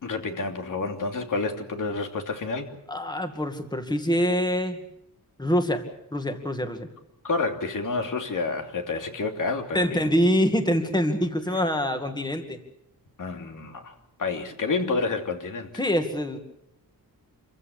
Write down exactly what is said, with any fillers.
Repítame, por favor, entonces, ¿cuál es tu pre- respuesta final? Ah, por superficie. Rusia, Rusia, Rusia, Rusia. Correctísimo, es Rusia. Ya te habías equivocado, Te pero bien. entendí, te entendí. ¿Cómo se llama? Continente. Mm, no, país. Que bien podría ser continente. Sí, es.